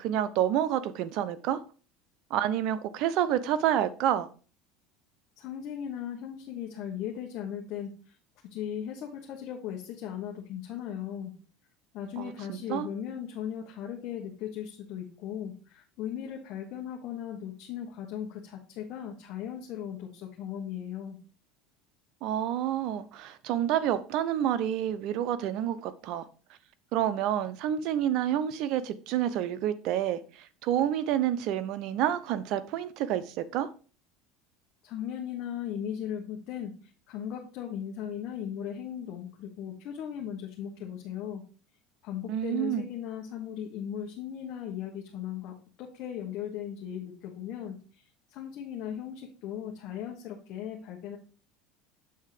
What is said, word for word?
그냥 넘어가도 괜찮을까? 아니면 꼭 해석을 찾아야 할까? 상징이나 형식이 잘 이해되지 않을 땐 굳이 해석을 찾으려고 애쓰지 않아도 괜찮아요. 나중에 아, 다시 진짜? 읽으면 전혀 다르게 느껴질 수도 있고, 의미를 발견하거나 놓치는 과정 그 자체가 자연스러운 독서 경험이에요. 아, 정답이 없다는 말이 위로가 되는 것 같아. 그러면 상징이나 형식에 집중해서 읽을 때 도움이 되는 질문이나 관찰 포인트가 있을까? 장면이나 이미지를 볼 땐 감각적 인상이나 인물의 행동, 그리고 표정에 먼저 주목해 보세요. 반복되는 음, 색이나 사물이 인물 심리나 이야기 전환과 어떻게 연결되는지 느껴보면 상징이나 형식도 자연스럽게 발견